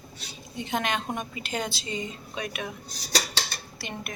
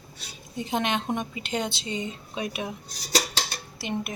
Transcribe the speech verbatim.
এখানে এখনো পিঠে আছে কয়টা, তিনটে।